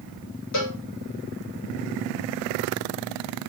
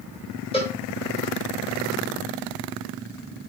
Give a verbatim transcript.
(no speech)